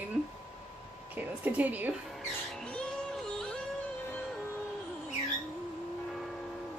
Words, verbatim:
Okay, let's continue.